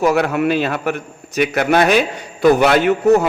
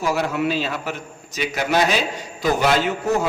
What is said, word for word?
को अगर हमने यहाँ पर चेक करना है तो वायु को